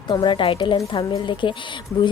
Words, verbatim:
তোমরা title and thumbnail দেখে বুঝে